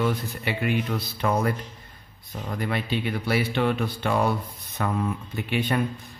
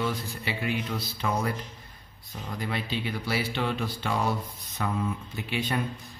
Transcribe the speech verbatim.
is agree to install it. So they might take you to the Play Store to install some application.